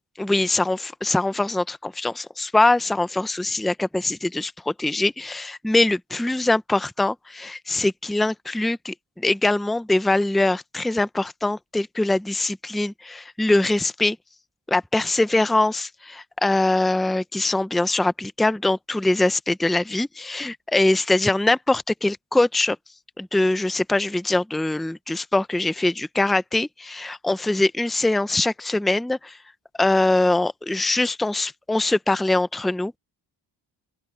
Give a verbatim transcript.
Oui, ça renf ça renforce notre confiance en soi, ça renforce aussi la capacité de se protéger, mais le plus important, c'est qu'il inclut qu également des valeurs très importantes telles que la discipline, le respect, la persévérance, heu, qui sont bien sûr applicables dans tous les aspects de la vie et c'est-à-dire n'importe quel coach de, je sais pas, je vais dire de du sport que j'ai fait, du karaté, on faisait une séance chaque semaine. Heu, juste on se on se parlait entre nous